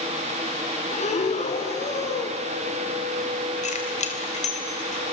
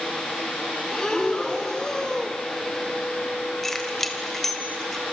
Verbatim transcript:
(no speech)